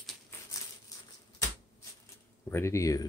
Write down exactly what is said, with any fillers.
Ready to use.